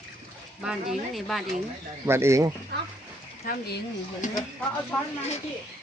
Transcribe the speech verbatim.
บ้านอิงนี่บ้านอิงบ้านอิงทำอิงนี่เห็นไหมเอาช้อนมาให้พี่